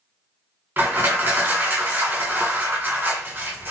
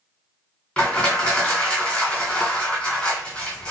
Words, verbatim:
(no speech)